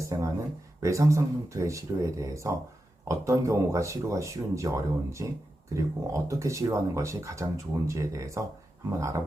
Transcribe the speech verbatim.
발생하는 외상성흉터의 치료에 대해서 어떤 경우가 치료가 쉬운지 어려운지, 그리고 어떻게 치료하는 것이 가장 좋은지에 대해서 한번 알아보겠습니다.